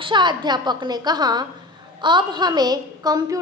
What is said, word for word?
कक्षा अध्यापक ने कहा, अब हमें कंप्यूटर